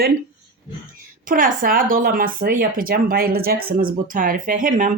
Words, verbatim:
Bugün pırasa dolaması yapacağım. Bayılacaksınız bu tarife. Hemen